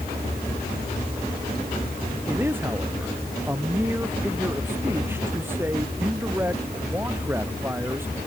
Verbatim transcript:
It is, however, a mere figure of speech to say indirect want gratifiers